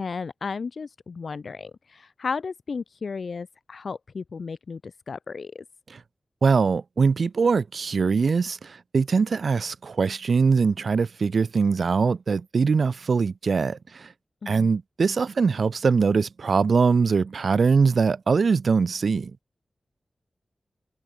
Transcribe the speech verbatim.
And I'm just wondering, how does being curious help people make new discoveries? Well, when people are curious, they tend to ask questions and try to figure things out that they do not fully get. Hmm. And this often helps them notice problems or patterns that others don't see.